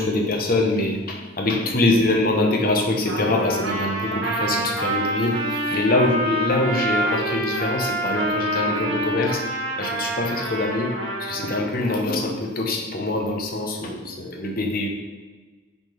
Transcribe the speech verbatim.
des personnes, mais avec tous les événements d'intégration, et cetera, bah, ça devient beaucoup plus facile de se faire une vie. Mais là où, là où j'ai remarqué une différence, c'est que par exemple, quand j'étais en école de commerce, bah, je ne me suis pas fait trop d'amis, parce que c'était un peu une ambiance un peu toxique pour moi, dans le sens où le B D